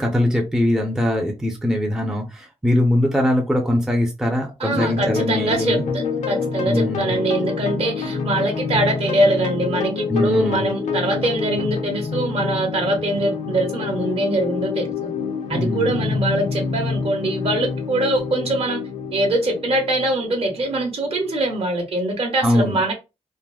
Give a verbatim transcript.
కథలు చెప్పి ఇదంతా తీసుకునే విధానం మీరు ముందు తరాలకు కూడా కొనసాగిస్తారా? ఆ! కొనసాగించాలని ఖచ్చితంగా ఇది చెప్తా. ఖచ్చితంగా హ్మ్. చెప్తానండి. ఎందుకంటే వాళ్ళకి తేడా తెలియాలి గండి. మనకిప్పుడు హ్మ్. మనం తర్వాత ఏం జరిగిందో తెలుసు. మన తర్వాత ఏం జరుగుతుందో తెలుసు. మన ముందేం జరిగిందో తెలుసు. అది కూడా హ్మ్. మనం వాళ్ళకి చెప్పామనుకోండి, వాళ్ళకి కూడా కొంచెం మనం ఏదో చెప్పినట్టయినా ఉంటుంది. అట్లీస్ట్ మనం చూపించలేము వాళ్ళకి. ఎందుకంటే అసలు అవును. మన